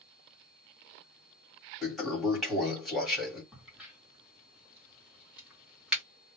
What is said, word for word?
The Gerber toilet flushing.